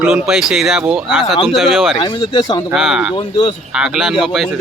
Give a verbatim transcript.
हाकलून पैसे द्या भाऊ असा तुमचा व्यवहार आहे. आम्ही तर तेच सांगतो दोन दिवस हाकला मग पैसे